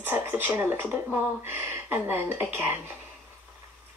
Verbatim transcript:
tuck the chin a little bit more, and then again.